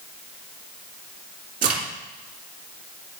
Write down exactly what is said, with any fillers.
(no speech)